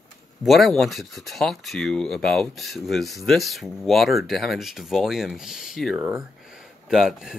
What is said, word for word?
what I wanted to talk to you about was this water damaged volume here that